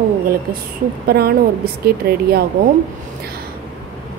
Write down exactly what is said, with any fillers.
உங்களுக்கு சூப்பரான ஒரு பிஸ்கெட் ரெடி ஆகும்.